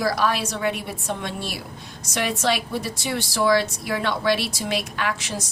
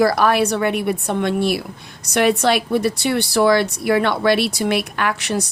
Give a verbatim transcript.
your eye is already with someone new. So it's like with the Two of Swords, you're not ready to make actions